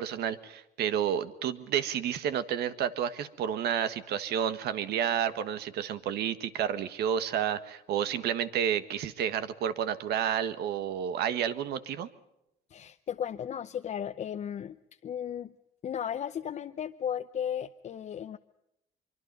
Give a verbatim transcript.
personal, pero tú decidiste no tener tatuajes por una situación familiar, por una situación política, religiosa, o simplemente quisiste dejar tu cuerpo natural, o ¿hay algún motivo? Te cuento, no, sí, claro. Em, mm, no, es básicamente porque eh, en